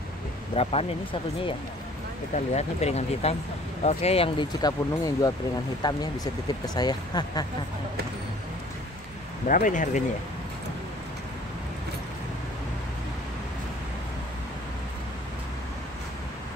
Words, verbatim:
Berapaan ini satunya ya? Kita lihat nih piringan hitam. Oke, yang di Cikapundung yang jual piringan hitam ya bisa titip ke saya. Berapa ini harganya ya?